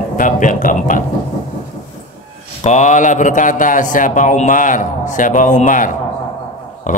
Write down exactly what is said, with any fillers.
Bab yang keempat. Qala berkata siapa Umar, siapa Umar